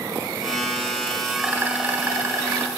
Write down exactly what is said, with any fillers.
(no speech)